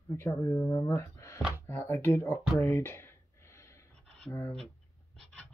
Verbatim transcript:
I can't really remember. Uh, I did upgrade um,